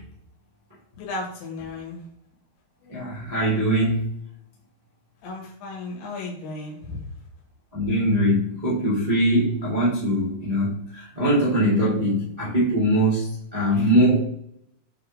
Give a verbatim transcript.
Good afternoon. Yeah, how you doing? I'm fine. How are you doing? I'm doing great. Hope you're free. I want to, you know, I want to talk on a topic. Are people most um, more